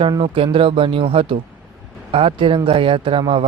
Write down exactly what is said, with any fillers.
આકર્ષણનું કેન્દ્ર બન્યું હતું. આ તિરંગા યાત્રામાં